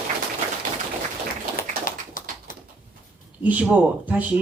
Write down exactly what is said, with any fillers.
이십오 다시